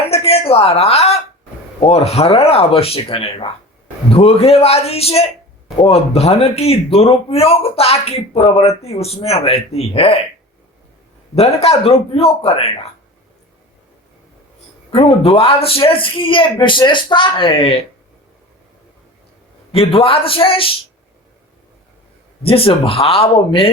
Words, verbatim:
दंड के द्वारा और हरण अवश्य करेगा। धोखेबाजी से और धन की दुरुपयोगता की प्रवृत्ति उसमें रहती है, धन का दुरुपयोग करेगा। क्यों? द्वादशेष की ये विशेषता है कि द्वादशेष जिस भाव में